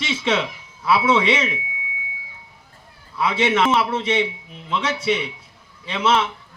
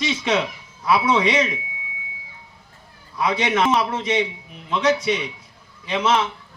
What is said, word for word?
આપણો હેડ આ જે નાનું આપણું જે મગજ છે એમાં